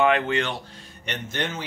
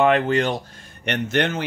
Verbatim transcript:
flywheel, and then we